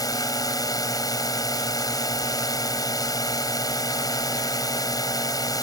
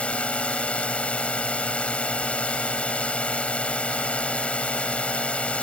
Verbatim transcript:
(no speech)